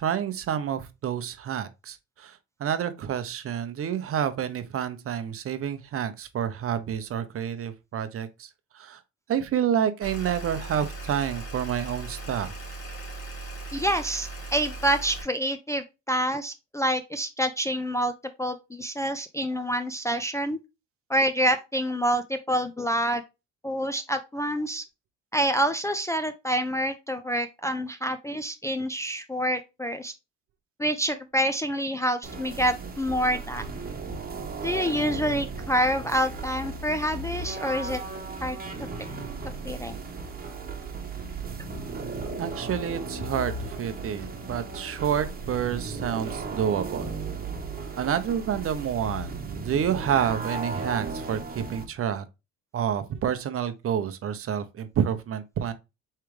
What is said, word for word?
trying some of those hacks. Another question: do you have any fun time saving hacks for hobbies or creative projects? I feel like I never have time for my own stuff. Yes, a batch creative task like sketching multiple pieces in one session or drafting multiple blog posts at once. I also set a timer to work on hobbies in short bursts, which surprisingly helps me get more done. Do you usually carve out time for hobbies or is it hard to fit, to fit in? Actually, it's hard to fit in, but short bursts sounds doable. Another random one. Do you have any hacks for keeping track of personal goals or self improvement plan?